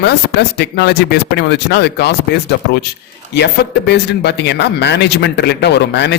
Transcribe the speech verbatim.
Commerce plus technology based பண்ணி வந்துச்சுனா அது cost based approach. Effect based ன்னு பாத்தீங்கன்னா management related வரும்.